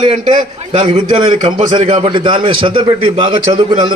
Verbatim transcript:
అంటే దానికి విద్య అనేది కంపల్సరీ కాబట్టి దాని మీద శ్రద్ధ పెట్టి బాగా చదువుకుని